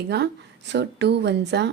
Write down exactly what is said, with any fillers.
ಈಗ so two once